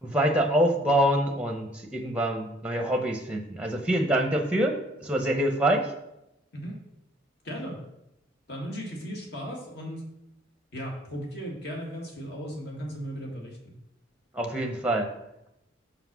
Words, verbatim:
weiter aufbauen und irgendwann neue Hobbys finden. Also vielen Dank dafür, es war sehr hilfreich. Mhm. Gerne. Dann wünsche ich dir viel Spaß und ja, probier gerne ganz viel aus und dann kannst du mir wieder berichten. Auf jeden Fall.